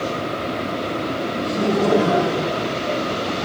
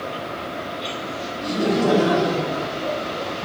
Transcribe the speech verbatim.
(no speech)